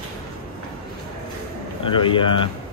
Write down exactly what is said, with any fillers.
rồi